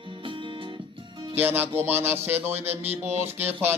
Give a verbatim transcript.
Και ένα ακόμα να σένω είναι μήπως και φανεί